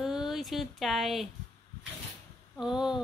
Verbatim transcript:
เอ้ยชื่นใจโอ้